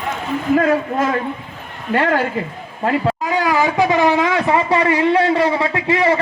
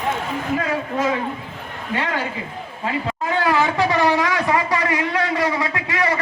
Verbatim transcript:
இன்னும் நேரம் இருக்கு மணி அர்த்தப்பட வேணா சாப்பாடு இல்லைன்றவங்க மட்டும் கீழே